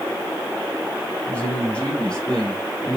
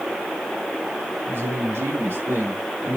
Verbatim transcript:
Is it in G? This thing.